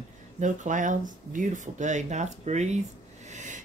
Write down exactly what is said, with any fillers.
No clouds, beautiful day, nice breeze.